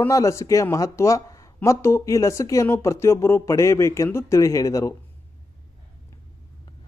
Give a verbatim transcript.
Corona ಲಸಿಕೆಯ ಮಹತ್ವ ಮತ್ತು ಈ ಲಸಿಕೆಯನ್ನು ಪ್ರತಿಯೊಬ್ಬರೂ ಪಡೆಯಬೇಕೆಂದು ತಿಳಿ ಹೇಳಿದರು.